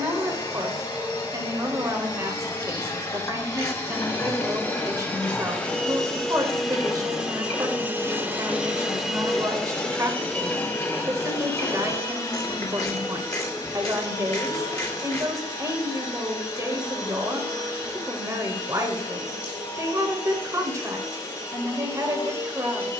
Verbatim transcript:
Yeah, of course. And in overwhelming massive cases, the scientists can very little prediction themselves. Well, of course, prediction has come to be um, not a large to practice anymore. It's simply to diagnose important points, like on days, in those amiable days of yore, people married wisely. They had a good contract, and then they had a good crop.